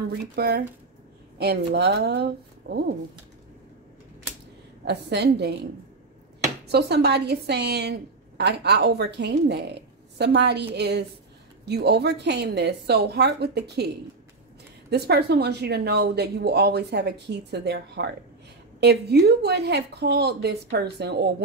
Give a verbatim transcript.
Reaper and love. Ooh. Ascending. So somebody is saying, I, I overcame that. Somebody is, you overcame this. So heart with the key. This person wants you to know that you will always have a key to their heart. If you would have called this person or